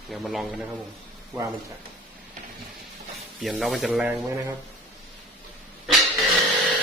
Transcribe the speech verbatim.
เดี๋ยวมาลองกันนะครับผมว่ามันจะเปลี่ยนแล้วมันจะแรงไหมนะครับ